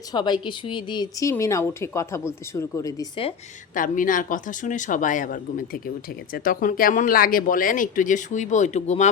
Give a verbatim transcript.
সবাইকে শুয়ে দিয়েছি, মিনা উঠে কথা বলতে শুরু করে দিছে। তার মিনার কথা শুনে সবাই আবার ঘুমের থেকে উঠে গেছে। তখন কেমন লাগে বলেন? একটু যে শুইবো, একটু ঘুমাবো।